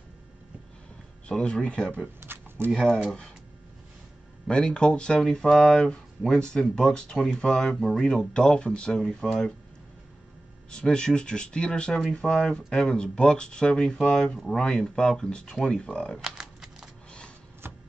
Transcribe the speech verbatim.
So let's recap it. We have Manning Colts seventy-five, Winston Bucks twenty-five, Marino Dolphins seventy-five, Smith-Schuster Steelers seventy-five, Evans Bucks seventy-five, Ryan Falcons twenty-five.